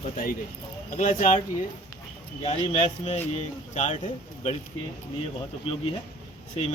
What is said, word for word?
बताई गई। अगला चार्ट ये ग्यारहवीं मैथ्स में ये चार्ट है, गणित के लिए बहुत उपयोगी है।